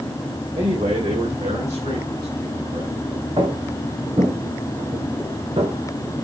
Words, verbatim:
Anyway, they were fair and straight.